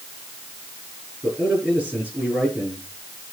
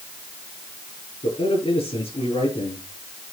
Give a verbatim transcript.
So out of innocence we write in.